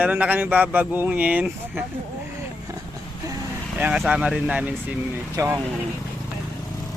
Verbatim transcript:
Meron na kami babagungin. Ayan, kasama rin namin si Chong.